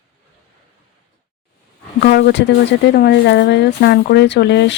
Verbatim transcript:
ঘর গোছাতে গোছাতে তোমাদের দাদাভাইও স্নান করে চলে এসে